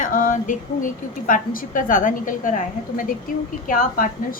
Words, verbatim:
देखूंगी क्योंकि पार्टनरशिप का ज़्यादा निकल कर आया है, तो मैं देखती हूँ कि क्या पार्टनरशिप